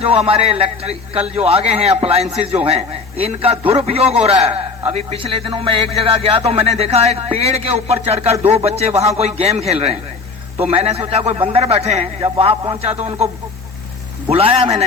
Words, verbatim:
जो हमारे इलेक्ट्रिकल जो आगे हैं अप्लायंसेस जो हैं, इनका दुरुपयोग हो रहा है। अभी पिछले दिनों में एक जगह गया तो मैंने देखा एक पेड़ के ऊपर चढ़कर दो बच्चे वहां कोई गेम खेल रहे हैं। तो मैंने सोचा कोई बंदर बैठे हैं। जब वहां पहुंचा तो उनको बुलाया मैंने।